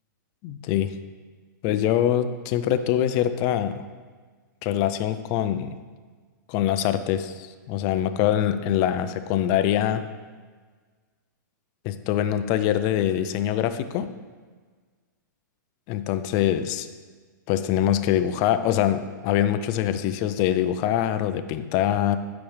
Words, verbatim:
Sí, pues yo siempre tuve cierta relación con, con las artes. O sea, me acuerdo en, en la secundaria estuve en un taller de diseño gráfico. Entonces, pues tenemos que dibujar. O sea, había muchos ejercicios de dibujar o de pintar.